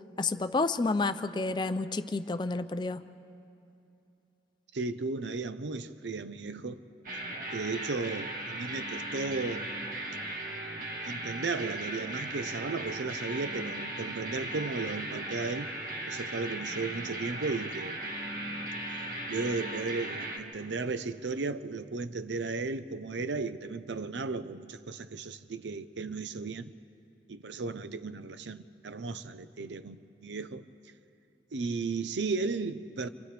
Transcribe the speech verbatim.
¿A su papá o su mamá fue que era muy chiquito cuando lo perdió? Sí, tuvo una vida muy sufrida mi viejo, que de hecho a mí me costó entenderla, quería más que saberla, porque yo la sabía, pero comprender cómo lo impactó a él, eso fue algo que me llevó mucho tiempo y que luego de poder entender esa historia, lo pude entender a él como era y también perdonarlo por muchas cosas que yo sentí que, que él no hizo bien. Y por eso, bueno, hoy tengo una relación hermosa, le diría, con mi viejo. Y sí, él